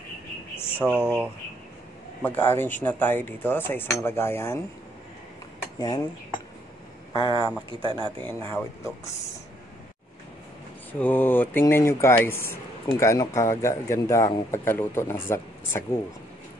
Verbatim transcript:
So, mag-arrange na tayo dito sa isang lagayan. Yan. Para makita natin how it looks. So, tingnan nyo guys kung gaano kaganda ang pagkaluto ng sagu.